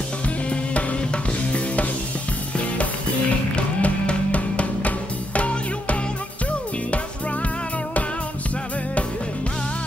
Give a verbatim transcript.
(no speech)